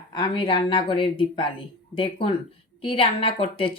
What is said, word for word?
আমি রান্নাঘরের দীপালি। দেখুন কি রান্না করতে